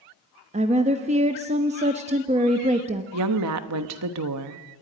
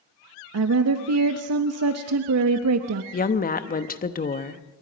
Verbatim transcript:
I rather feared some such temporary breakdown. Young Matt went to the door.